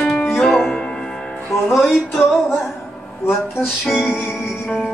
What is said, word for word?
よこの糸は私